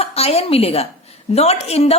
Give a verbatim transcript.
ion मिलेगा, not in the